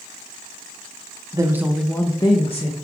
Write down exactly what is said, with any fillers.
There was only one thing Sid